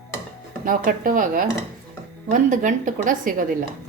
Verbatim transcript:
ನಾವು ಕಟ್ಟುವಾಗ ಒಂದು ಗಂಟು ಕೂಡ ಸಿಗೋದಿಲ್ಲ.